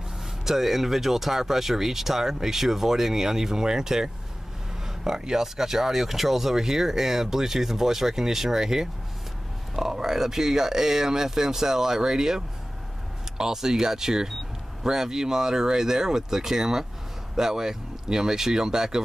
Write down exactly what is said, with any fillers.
to the individual tire pressure of each tire. Make sure you avoid any uneven wear and tear. Alright, you also got your audio controls over here and Bluetooth and voice recognition right here. Alright, up here you got A M F M satellite radio. Also you got your round view monitor right there with the camera. That way, you know, make sure you don't back over